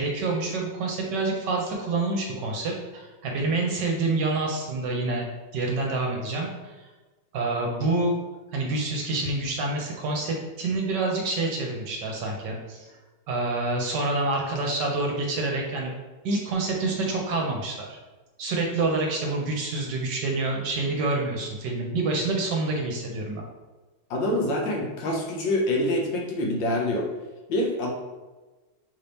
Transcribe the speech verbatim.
Gerekiyormuş ve bu konsept birazcık fazla kullanılmış bir konsept. Ya, benim en sevdiğim yanı aslında yine diğerinden devam edeceğim. Aaa, bu, hani, güçsüz kişinin güçlenmesi konseptini birazcık şeye çevirmişler sanki. Aaa, sonradan arkadaşlığa doğru geçirerek, hani, ilk konseptin üstünde çok kalmamışlar. Sürekli olarak, işte, bu güçsüzdü, güçleniyor şeyini görmüyorsun filmin. Bir başında bir sonunda gibi hissediyorum ben. Adamın zaten kas gücü elde etmek gibi bir derdi yok. Bir